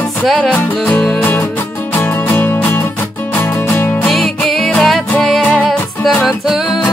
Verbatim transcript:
szereplő. Ígéret helyett temető.